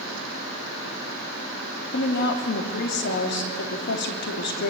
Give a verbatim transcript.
Coming out from the priest's house, the professor took a straight